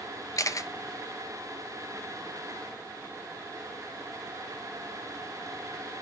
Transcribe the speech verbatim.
(no speech)